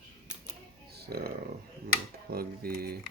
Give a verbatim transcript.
So I'm going to plug the